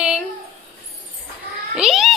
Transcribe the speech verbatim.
morning.